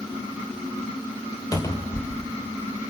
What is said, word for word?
(no speech)